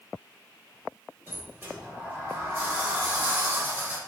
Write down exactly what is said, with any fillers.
(no speech)